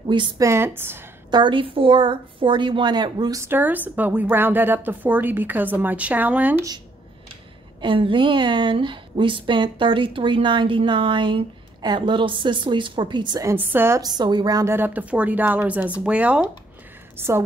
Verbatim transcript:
We spent thirty-four forty-one at Roosters, but we round that up to forty because of my challenge. And then we spent thirty-three ninety-nine at Little Sicily's for pizza and subs, so we round that up to forty dollars as well. So